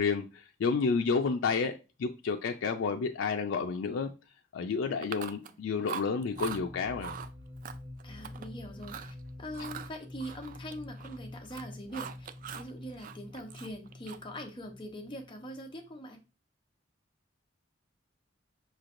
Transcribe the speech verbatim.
Riêng, giống như dấu vân tay ấy, giúp cho các cá voi biết ai đang gọi mình nữa. Ở giữa đại dương dương rộng lớn thì có nhiều cá mà. À, mình hiểu rồi. Ờ, vậy thì âm thanh mà con người tạo ra ở dưới biển, ví dụ như là tiếng tàu thuyền thì có ảnh hưởng gì đến việc cá voi giao tiếp không bạn?